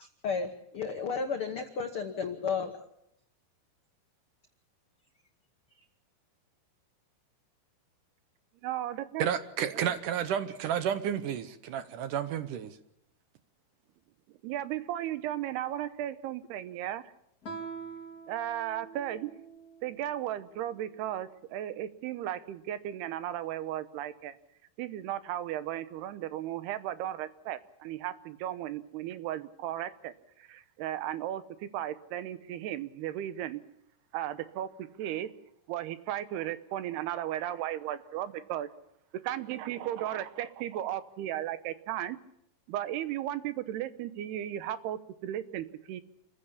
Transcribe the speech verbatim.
Okay, you, whatever the next person can go. No, the can I can, can I can I jump can I jump in please? Can I can I jump in please? Yeah, before you jump in, I want to say something. Yeah, uh, I think the girl was dropped because it, it seemed like it's getting in another way was like, uh, this is not how we are going to run the room. Whoever don't respect, and he has to jump when when he was corrected, uh, and also people are explaining to him the reason uh, the topic is. Well, he tried to respond in another way. That's why it was dropped, because we can't give people, don't respect people up here like I can. But if you want people to listen to you, you have also to listen to people.